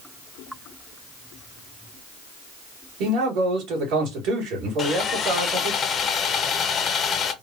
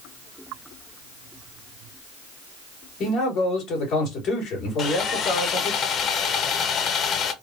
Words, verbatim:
He now goes to the Constitution for the exercise of his...